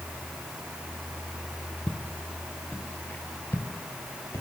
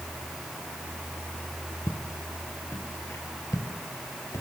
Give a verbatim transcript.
(no speech)